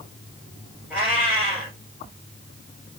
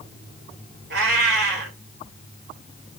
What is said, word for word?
(no speech)